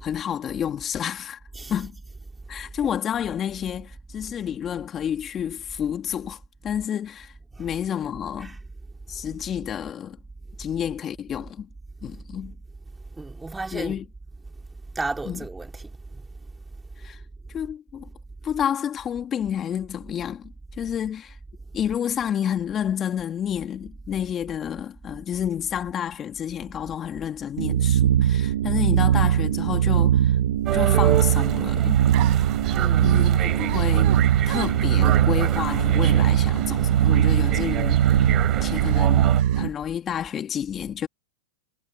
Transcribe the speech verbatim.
很好的用上。就我知道有那些知识理论可以去辅佐，但是没什么实际的经验可以用。嗯嗯，我发现大家都有这个问题，就不知道是通病还是怎么样，就是一路上你很认真的念那些的，呃，就是你上大学之前，高中很认真念书，但是你到大学之后就就放松了，就是不会特别规划你未来想走什么。我觉得有志云其实可能很容易大学几年就